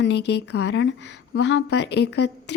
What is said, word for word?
होने के कारण वहाँ पर एकत्रित